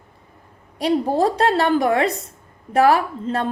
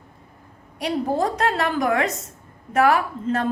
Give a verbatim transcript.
In both the numbers, the number